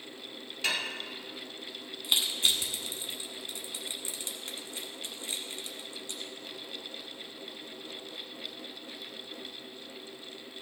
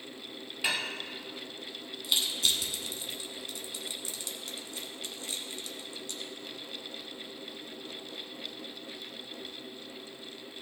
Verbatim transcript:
(no speech)